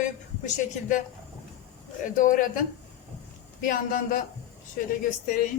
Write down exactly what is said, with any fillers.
Bu şekilde doğradım. Bir yandan da şöyle göstereyim.